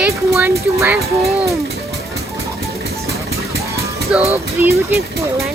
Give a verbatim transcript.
Take one to my home. So beautiful.